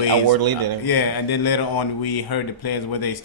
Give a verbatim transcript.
Outwardly, uh, yeah, and then later on we heard the players where they